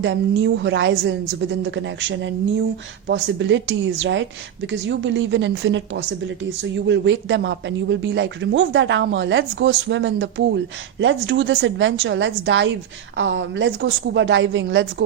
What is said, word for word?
them new horizons within the connection and new possibilities, right? Because you believe in infinite possibilities, so you will wake them up and you will be like, remove that armor, let's go swim in the pool, let's do this adventure, let's dive, um, let's go scuba diving, let's go